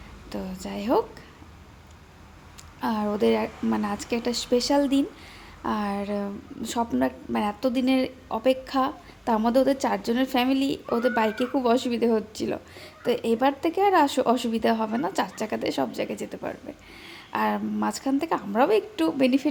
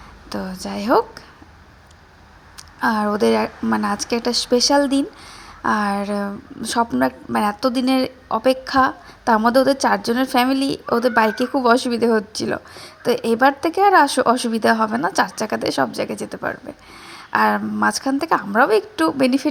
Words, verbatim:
তো যাই হোক, আর ওদের মানে আজকে একটা স্পেশাল দিন, আর স্বপ্ন মানে এত দিনের অপেক্ষা, তার মধ্যে ওদের চারজনের ফ্যামিলি, ওদের বাইকে খুব অসুবিধে হচ্ছিল। তো এবার থেকে আর অসুবিধা হবে না, চার চাকাতে সব জায়গায় যেতে পারবে। আর মাঝখান থেকে আমরাও একটু বেনিফিট